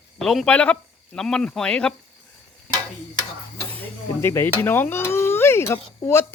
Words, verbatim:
ลงไปแล้วครับน้ำมันหอยครับเป็นจังไดพี่น้องเอ้ยครับอวด